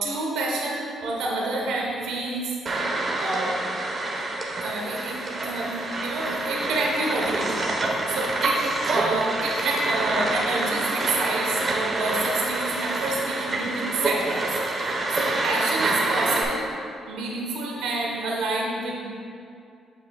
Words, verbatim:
True passion, on the other hand, feels uh, uh, you know indirectly motivation. So it uh, it can uh, energies, excites, uh, sustains, and perspective during setbacks. So passion is positive, meaningful, and aligned with